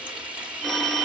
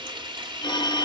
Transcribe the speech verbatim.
(no speech)